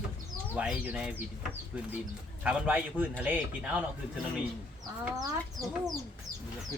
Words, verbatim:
ไว้อยู่ในพื้นดินถ้ามันไว้อยู่พื้นทะเลกินเอาเนาะพื้นสึนามิอ๋อถูก